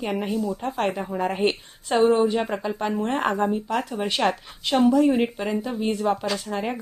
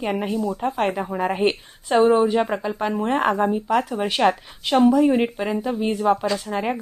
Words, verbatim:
यांनाही मोठा फायदा होणार आहे। सौर ऊर्जा प्रकल्पांमुळे आगामी पाच वर्षात शंभर युनिटपर्यंत वीज वापर असणाऱ्या